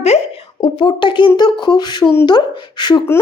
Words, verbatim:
উপরটা কিন্তু খুব সুন্দর শুকনো